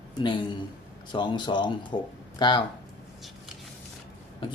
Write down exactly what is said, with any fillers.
หนึ่งสองสองหกเก้า